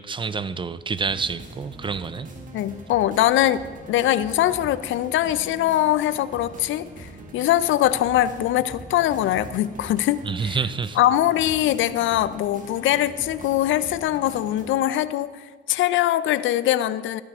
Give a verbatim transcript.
성장도 기대할 수 있고 그런 거네. 네. 어, 나는 내가 유산소를 굉장히 싫어해서 그렇지 유산소가 정말 몸에 좋다는 건 알고 있거든. 아무리 내가 뭐 무게를 치고 헬스장 가서 운동을 해도 체력을 늘게 만드는